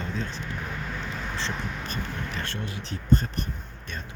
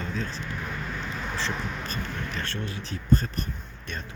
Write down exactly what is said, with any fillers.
On va dire, je comprends quelque chose qui est très près et à tout.